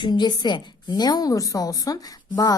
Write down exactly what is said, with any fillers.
düşüncesi ne olursa olsun bazı